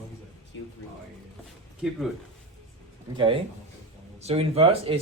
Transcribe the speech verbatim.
cube root. Cube root. Okay. So inverse is